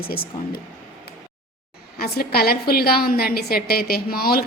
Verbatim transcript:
వేసేసుకోండి. అసలు కలర్ఫుల్గా ఉందండి సెట్ అయితే, మామూలు